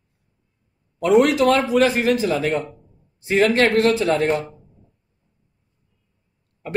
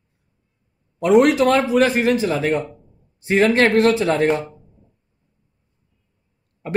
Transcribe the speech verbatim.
और वही तुम्हारा पूरा सीजन चला देगा, सीजन के एपिसोड चला देगा।